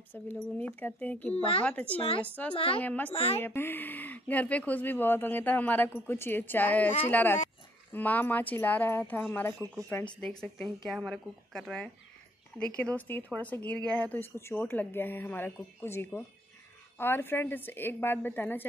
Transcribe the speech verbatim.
सभी लोग उम्मीद करते हैं कि बहुत अच्छे होंगे, स्वस्थ होंगे, मस्त होंगे, घर पे खुश भी बहुत होंगे। तो हमारा कुकू चिल्ला रहा था, माँ माँ चिल्ला रहा था हमारा कुकू। फ्रेंड्स देख सकते हैं क्या हमारा कुकू कर रहा है। देखिए दोस्त, ये थोड़ा सा गिर गया है तो इसको चोट लग गया है हमारा कुकू जी को। और फ्रेंड्स एक बात बताना चाहिए